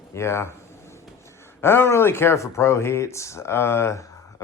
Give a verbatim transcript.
Yeah. I don't really care for Pro Heats. Uh,